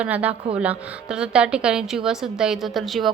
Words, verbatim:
दाखवला तर त्या ठिकाणी जीवा सुद्धा येतो. तर जीवा